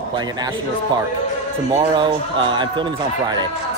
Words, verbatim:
playing at Nationals Park. Tomorrow, uh, I'm filming this on Friday.